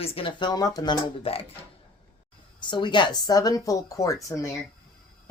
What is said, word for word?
He's going to fill them up and then we'll be back. So we got seven full quarts in there.